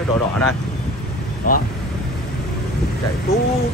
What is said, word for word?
cái đỏ đỏ này đó, chạy tú